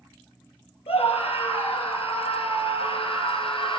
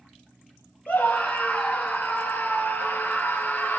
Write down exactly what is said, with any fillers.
(no speech)